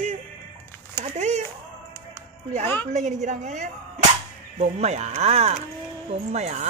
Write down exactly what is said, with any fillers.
காட்டு யாரும் பிள்ளைங்க நிற்கிறாங்க பொம்மையா பொம்மையா